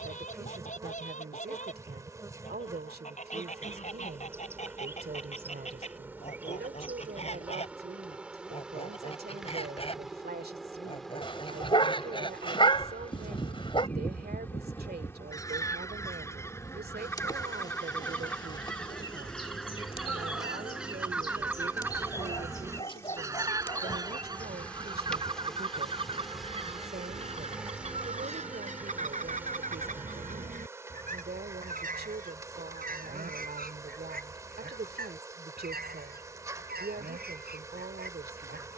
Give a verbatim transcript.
that the person that have resisted him, although she refused his hand, returned his majesty. Little children that love to eat, dancing tango and flashing sleep, and people that love so many, their hair be straight or if they have a net, you say to your life that a little thief will come. And now we tell you that even people are given to dream, and which one teaches the people? Saying that the little young people went to the feast in Galilee. And there one of the children saw a manna lying on the ground. After the feast, the chief said, "We are different from all other people.